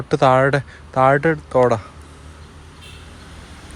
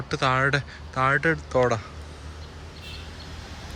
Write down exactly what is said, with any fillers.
തൊട്ട് താഴെ താഴെ തോടാ.